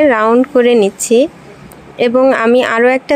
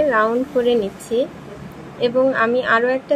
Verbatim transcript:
round করে নিচ্ছি এবং আমি আরও একটা